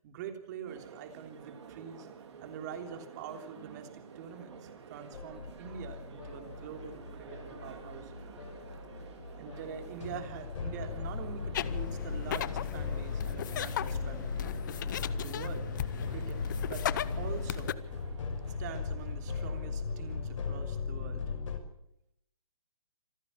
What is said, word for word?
Great players, iconic victories, and the rise of powerful domestic tournaments transformed India into a global cricket powerhouse. And today, India has India not only contributes the largest fan base and financial strength to the world cricket, but also stands among the strongest teams across the world.